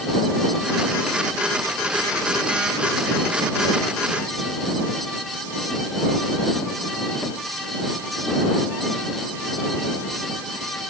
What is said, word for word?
(no speech)